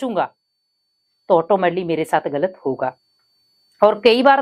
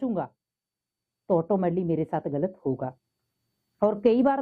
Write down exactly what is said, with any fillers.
काटूंगा तो ऑटोमेटिकली मेरे साथ गलत होगा। और कई बार